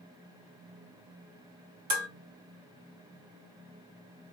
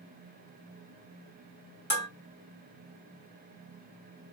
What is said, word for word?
(no speech)